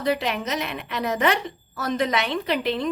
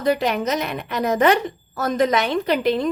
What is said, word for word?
the triangle and another on the line containing